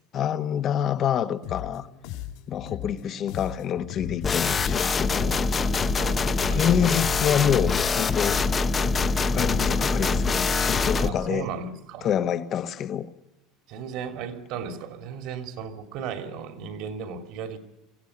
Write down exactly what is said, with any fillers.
サンダーバードから、まあ、北陸新幹線乗り継いでいくんですけど、平日はもう本当かかりつかかりつかとかで富山行ったんですけど、全然、あ、行ったんですか。全然その国内の人間でも意外と